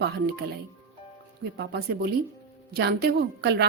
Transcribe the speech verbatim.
बाहर निकल आई। वे पापा से बोली, जानते हो कल रात